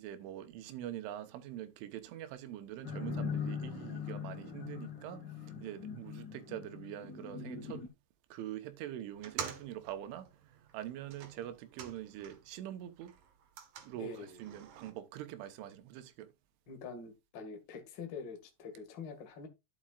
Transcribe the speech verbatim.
이제 뭐 이십 년이나 삼십 년 길게 청약하신 분들은 젊은 사람들이 이기기가 많이 힘드니까 이제 무주택자들을 위한 그런 생애 첫 그 혜택을 이용해서 일 순위로 가거나 아니면은 제가 듣기로는 이제 신혼부부로 네. 갈 수 있는 방법 그렇게 말씀하시는 거죠 지금? 그러니까 만약에 백 세대를 주택을 청약을 하면